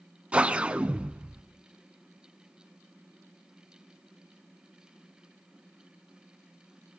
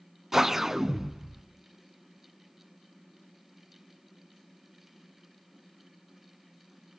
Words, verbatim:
(no speech)